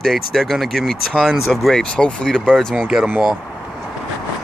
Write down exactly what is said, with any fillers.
Dates, they're gonna give me tons of grapes. Hopefully the birds won't get them all.